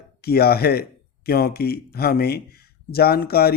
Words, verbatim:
किया है, क्योंकि हमें जानकारी